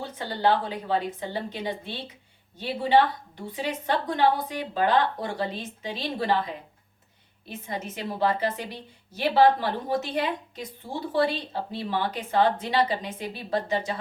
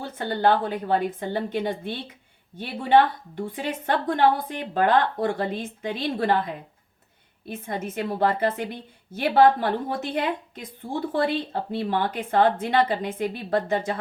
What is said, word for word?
सल्लल्लाहु अलैहि वसल्लम के नज़दीक ये गुनाह दूसरे सब गुनाहों से बड़ा और गलीज़ तरीन गुनाह है। इस हदीस मुबारका से भी ये बात मालूम होती है कि सूदखोरी अपनी माँ के साथ जिना करने से भी बददर्जा